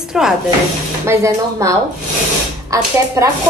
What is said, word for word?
menstruada, né? Mas é normal. Até pra